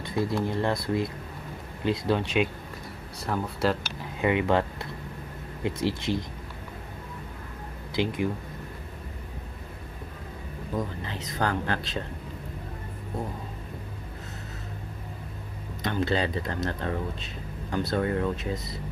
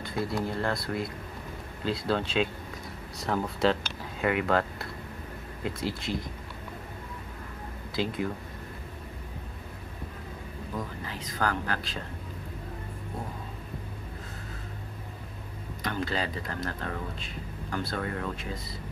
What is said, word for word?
feeding you last week, please don't check some of that hairy butt. It's itchy. Thank you. Oh, nice fang action. Oh, I'm glad that I'm not a roach. I'm sorry, roaches.